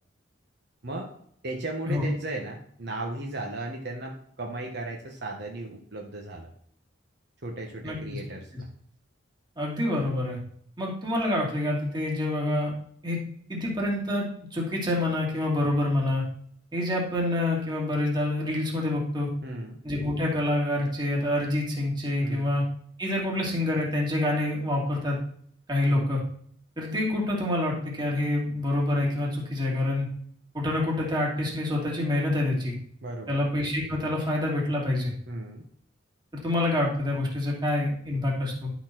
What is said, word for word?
मग त्याच्यामुळे हो. त्यांचं आहे ना, नावही झालं आणि त्यांना कमाई करायचं साधनही उपलब्ध झालं. छोट्या-छोट्या नक्कीच, क्रिएटर्सना. नक्कीच. अगदी बरोबर आहे. मग तुम्हाला काय वाटतं, की आता ते जे बघा, हे कितीपर्यंत चुकीचं आहे म्हणा किंवा बरोबर म्हणा, हे जे आपण अ, किंवा बरेचदा रील्समध्ये बघतो, हं, जे मोठ्या कलाकारचे आता अरिजित सिंगचे हं. किंवा इतर कुठले सिंगर आहेत त्यांचे गाणे वापरतात काही लोकं. तर ते कुठं तुम्हाला वाटतं, की यार हे बरोबर आहे किंवा चुकीचं आहे? कारण कुठं ना कुठं त्या आर्टिस्टने स्वतःची मेहनत आहे त्याची. बरोबर. त्याला पैसे किंवा त्याला फायदा भेटला पाहिजे. हं. तर तुम्हाला काय वाटतं त्या गोष्टीचा काय इम्पॅक्ट असतो?